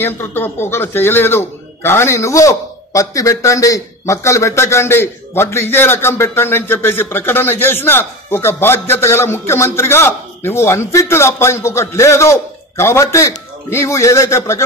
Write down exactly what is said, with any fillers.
నియంత్రణతో పోకడ చేయలేదు. కానీ నువ్వు పత్తి పెట్టండి, మక్కలు పెట్టకండి, వడ్లు ఇదే రకం పెట్టండి అని చెప్పేసి ప్రకటన చేసిన ఒక బాధ్యత గల ముఖ్యమంత్రిగా నువ్వు అన్ఫిట్ తప్ప ఇంకొకటి లేదు. కాబట్టి నీవు ఏదైతే ప్రకటన